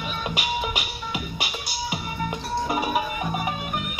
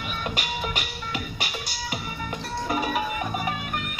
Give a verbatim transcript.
(no speech)